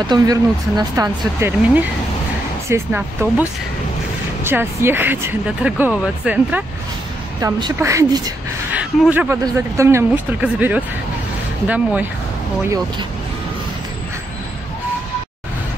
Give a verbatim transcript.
Потом вернуться на станцию Термини, сесть на автобус, час ехать до торгового центра, там еще походить, мужа подождать, а потом меня муж только заберет домой. О, елки.